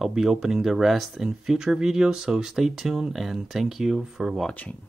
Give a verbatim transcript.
I'll be opening the rest in future videos, so stay tuned and thank you for watching.